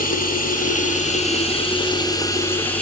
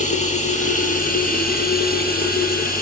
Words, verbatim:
(no speech)